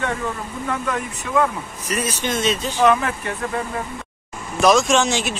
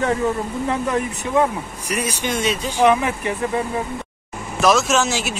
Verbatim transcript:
arıyorum. Bundan daha iyi bir şey var mı? Sizin isminiz nedir? Ahmet Geze, benim evim. Dalı Kıran'la ilgili